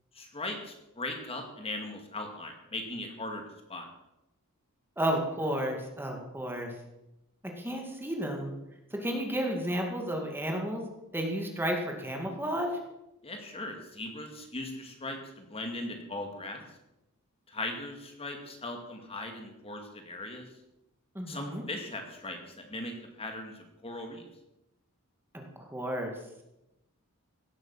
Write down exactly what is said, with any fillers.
Stripes break up an animal's outline, making it harder to spot. Of course, of course. I can't see them. So can you give examples of animals that use stripes for camouflage? Yeah, sure. Zebras use their stripes to blend into tall grass. Tigers' stripes help them hide in forested areas. Some Mm-hmm. fish have stripes that mimic the patterns of coral reefs. Of course.